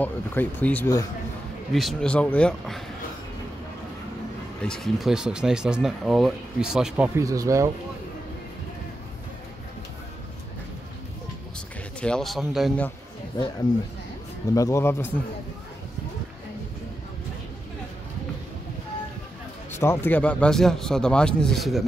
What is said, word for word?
I'd be quite pleased with the recent result there. Ice cream place looks nice, doesn't it? All wee slush puppies as well. Looks like a hotel or something down there, right in the middle of everything. Starting to get a bit busier, so I'd imagine, as I said,